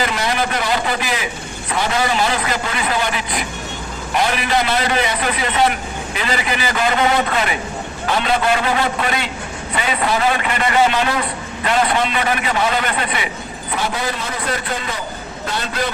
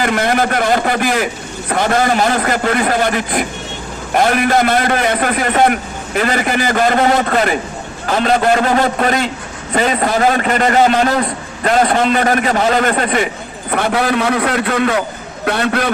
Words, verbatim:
মেহনতের অর্থ দিয়ে সাধারণ মানুষকে পরিষেবা দিচ্ছে। অল ইন্ডিয়া ম্যারিটারি অ্যাসোসিয়েশন এদেরকে নিয়ে গর্ববোধ করে, আমরা গর্ববোধ করি। সেই সাধারণ খেটে খাওয়া মানুষ যারা সংগঠনকে ভালোবেসেছে, সাধারণ মানুষের জন্য প্রাণপ্রিয়